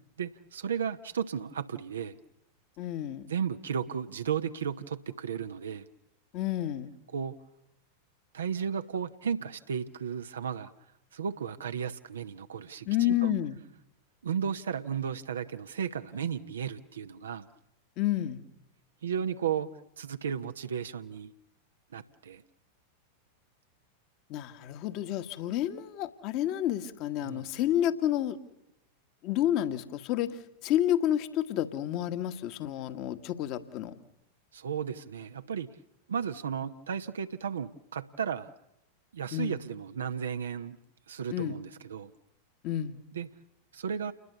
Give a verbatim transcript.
でそれが一つのアプリでうん。全部記録を自動で記録取ってくれるので、うん。こう体重がこう変化していく様がすごく分かりやすく目に残るし、うきちんとん。運動したら運動しただけの成果が目に見えるっていうのがうん。非常にこう続けるモチベーションになって、なるほど、じゃあ、それもあれなんですかね、あの、うん、戦略のどうなんですか？それ、戦略の一つだと思われます？その、あの、チョコザップの。そうですね。やっぱりまずその体組計って多分買ったら安いやつうん。でも何千円すると思うんでうん。すけど、うん。でそれが